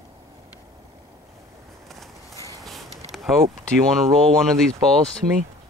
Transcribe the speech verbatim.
Hope, do you want to roll one of these balls to me?